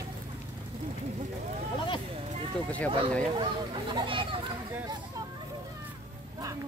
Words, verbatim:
Itu kesiapannya ya.